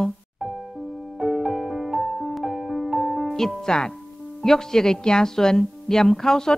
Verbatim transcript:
一節，約瑟嘅子孫念口所